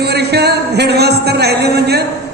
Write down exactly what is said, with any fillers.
वर्ष हेडमास्टर राहिले म्हणजे